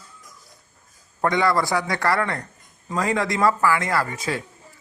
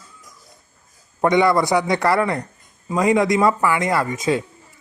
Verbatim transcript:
પડેલા વરસાદને કારણે મહી નદીમાં પાણી આવ્યું છે।